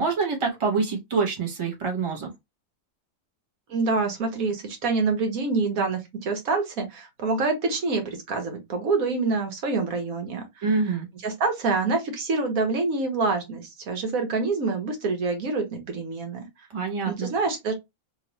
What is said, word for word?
Можно ли так повысить точность своих прогнозов? Да, смотри, сочетание наблюдений и данных метеостанции помогает точнее предсказывать погоду именно в своем районе. Мгм. Метеостанция, она фиксирует давление и влажность, а живые организмы быстро реагируют на перемены. Ну, ты Понятно. знаешь, да-